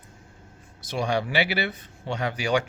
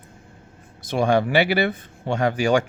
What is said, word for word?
So we'll have negative, we'll have the electron